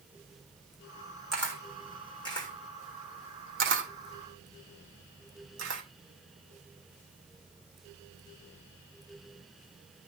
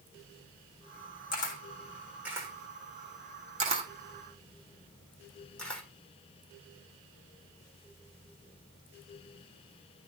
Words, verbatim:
(no speech)